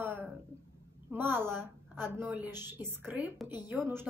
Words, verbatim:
Мало одной лишь искры, ее нужно